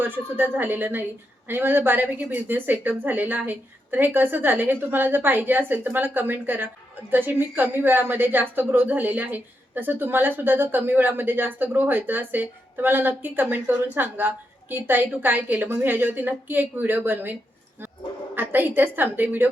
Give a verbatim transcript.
वर्ष सुद्धा झालेलं नाही आणि माझा बऱ्यापैकी बिझनेस सेटअप झालेला आहे. तर हे कसं झालं हे तुम्हाला जर पाहिजे असेल तर मला कमेंट करा. जशी मी कमी वेळामध्ये जास्त ग्रो झालेले आहे तसं तुम्हाला सुद्धा जर कमी वेळामध्ये जास्त ग्रो व्हायचं असेल तर मला नक्की कमेंट करून सांगा की ताई तू काय केलं, मग मी ह्याच्यावरती नक्की एक व्हिडिओ बनवेन. आता इथेच थांबते. व्हिडिओ